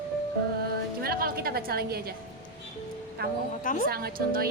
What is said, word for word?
Uh, gimana kalau kita baca lagi aja? Kamu, kamu? bisa ngecontohin